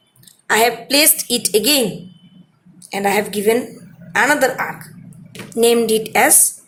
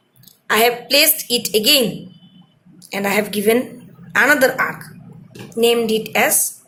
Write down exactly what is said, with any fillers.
I have placed it again, and I have given another arc, named it as